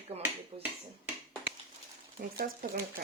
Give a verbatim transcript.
comment je les positionne. Donc ça se présente comme